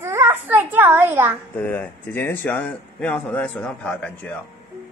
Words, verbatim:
只是要睡觉而已啦。对对对，姐姐你喜欢妙小虫在手上爬的感觉啊？